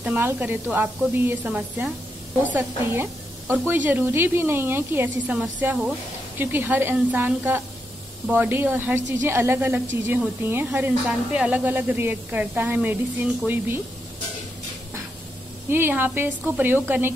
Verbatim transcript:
इस्तेमाल करें तो आपको भी ये समस्या हो सकती है। और कोई ज़रूरी भी नहीं है कि ऐसी समस्या हो, क्योंकि हर इंसान का बॉडी और हर चीज़ें अलग अलग चीज़ें होती हैं। हर इंसान पे अलग अलग रिएक्ट करता है मेडिसिन कोई भी। ये यहाँ पे इसको प्रयोग करने